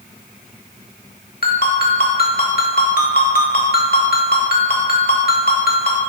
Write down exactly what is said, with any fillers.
(no speech)